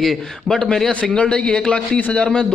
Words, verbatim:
but मेरिया single day की एक लाख तीस हज़ार में